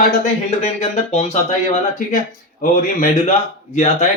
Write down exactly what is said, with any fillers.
Part आता है hind brain के अंदर, कौन सा आता है ये वाला, ठीक है। और ये मेडुला ये आता है